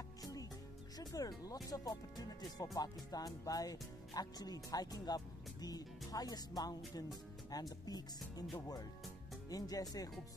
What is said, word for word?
actually trigger lots of opportunities for Pakistan by actually hiking up the highest mountains and the peaks in the world. In jaise